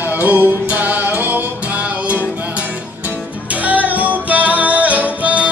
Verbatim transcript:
Oh, my, oh, my, oh, my.